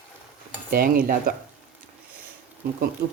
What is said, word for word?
തേങ്ങയില്ലാത്ത നമുക്ക്